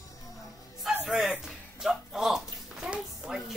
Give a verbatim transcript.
Strict. Oh. Guys.